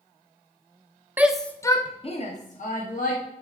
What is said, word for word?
Mister Penis, I'd like